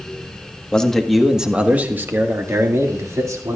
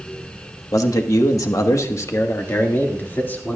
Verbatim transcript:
Wasn't it you and some others who scared our dairymaid into fits one